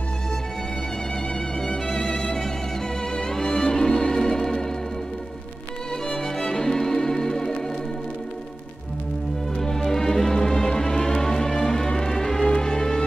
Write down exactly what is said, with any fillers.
(no speech)